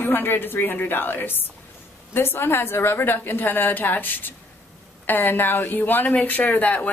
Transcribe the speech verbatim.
two hundred to three hundred dollars. This one has a rubber duck antenna attached, and now you want to make sure that when